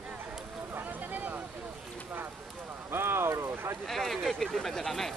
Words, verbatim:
Mauro, sta di eh, che ti mette da me?